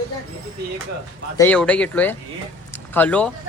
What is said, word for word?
ते एवढे घेतलोय खाल्लो